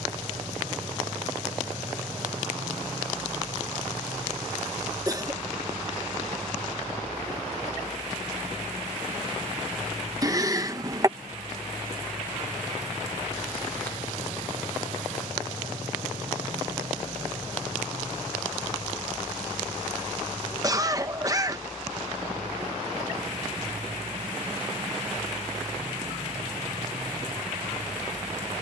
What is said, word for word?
(no speech)